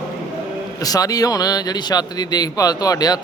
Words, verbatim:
ਸਾਰੀ ਹੁਣ ਜਿਹੜੀ ਛੱਤ ਦੀ ਦੇਖਭਾਲ ਤੁਹਾਡੇ ਹੱਥ